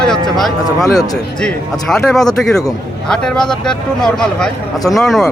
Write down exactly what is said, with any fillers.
হচ্ছে ভাই। আচ্ছা ভালোই হচ্ছে জি। আচ্ছা হাটের বাজারটা কিরকম? হাটের বাজারটা একটু নরমাল ভাই। আচ্ছা নরমাল